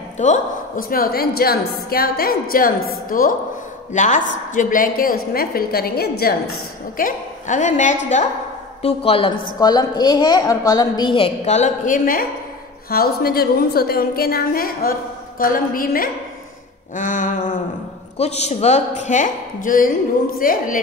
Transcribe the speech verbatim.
तो उसमें होते हैं जर्म्स। क्या होते हैं? जर्म्स। तो लास्ट जो ब्लैंक है उसमें फिल करेंगे जर्म्स। ओके, अब है match the two columns. Column A है और कॉलम बी है। कॉलम ए में हाउस में जो रूम्स होते हैं उनके नाम है और कॉलम बी में आ, कुछ वर्क है जो इन रूम से रिलेटेड